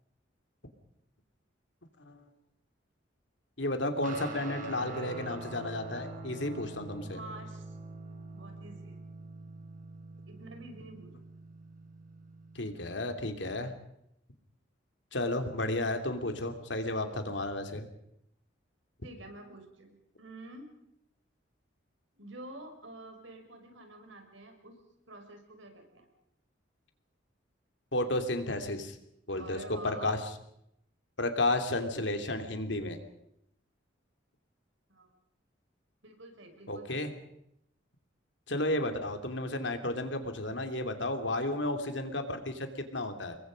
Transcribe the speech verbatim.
ये बताओ कौन सा प्लेनेट लाल ग्रह के नाम से जाना जाता है, इसे ही पूछता हूँ तुमसे। मार्स। बहुत इजी है। इतना भी इजी नहीं पूछूंगा। ठीक है ठीक है, चलो बढ़िया है, तुम पूछो, सही जवाब था तुम्हारा वैसे। ठीक है, मैं पूछती हूँ। हम्म, जो अ, पेड़ पौधे खाना बनाते हैं उस प्रोसेस को क्या कहते हैं? फोटोसिंथेसिस बोलते हैं उसको, वाह। प्रकाश, प्रकाश संश्लेषण हिंदी में। हाँ, बिल्कुल सही, बिल्कुल ओके, सही। चलो ये बताओ, तुमने मुझे नाइट्रोजन का पूछा था ना, ये बताओ वायु में ऑक्सीजन का प्रतिशत कितना होता है?